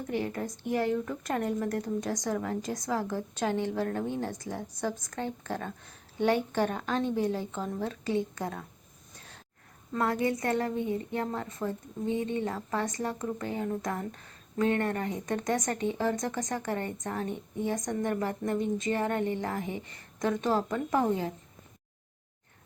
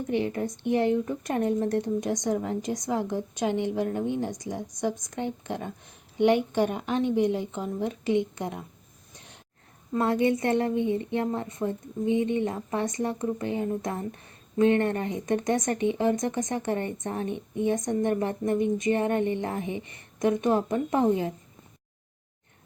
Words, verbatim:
Creators या YouTube चॅनेलमध्ये तुमच्या सर्वांचे स्वागत। चॅनेलवर नवीन असल्यास सबस्क्राइब करा, लाईक करा आणि बेल आयकॉनवर क्लिक करा। मागेल त्याला विहीर यामार्फत विहिरीला पाच लाख रुपये अनुदान मिळणार आहे, तर त्यासाठी अर्ज कसा करायचा आणि या संदर्भात नवीन जी आर आलेला आहे तर तो आपण पाहूयात।